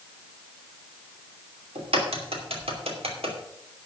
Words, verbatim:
(no speech)